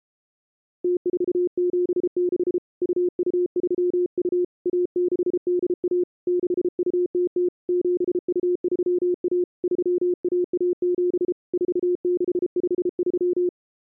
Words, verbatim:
(no speech)